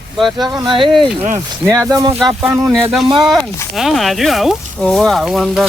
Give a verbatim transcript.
બસકો નહીં નેદમ કાપવાનું નેદમ હા હાજુ આવું ઓહો આવું અંદર